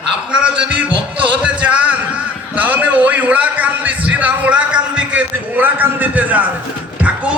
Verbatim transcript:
আপনারা যদি ভক্ত হতে চান তাহলে ওই ওড়াকান্দি শ্রীরাম ওড়াকান্দিকে ওড়াকান্দিতে যান। ঠাকুর